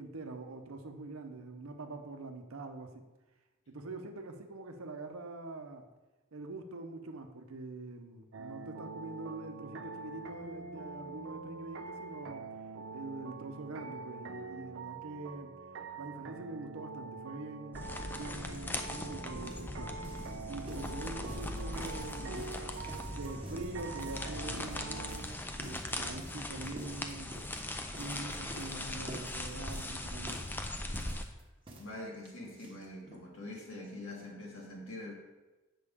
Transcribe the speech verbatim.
entera o trozos muy grandes, una papa por la mitad o algo así. Entonces yo siento que así como que se le agarra el gusto mucho más, porque no te estás comiendo el trocito chiquitito de, de alguno de estos ingredientes, sino el, el trozo grande, pues, y, y de verdad que la diferencia me gustó bastante, fue bien, Vaya que sí, sí, pues, como tú dices, aquí ya se empieza a sentir el